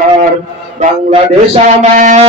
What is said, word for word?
বাংলাদেশ আমার।